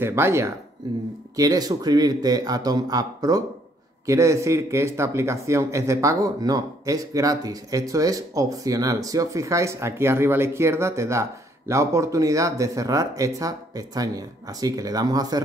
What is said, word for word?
vaya, ¿quieres suscribirte a TomApp Pro? ¿Quiere decir que esta aplicación es de pago? No, es gratis. Esto es opcional. Si os fijáis, aquí arriba a la izquierda te da la oportunidad de cerrar esta pestaña. Así que le damos a cerrar.